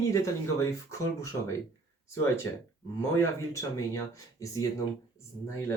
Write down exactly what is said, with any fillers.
linii detalingowej w Kolbuszowej. Słuchajcie, moja Wilcza Myjnia jest jedną z najlepszych